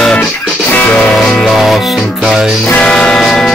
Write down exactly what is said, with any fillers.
John Lawson came round.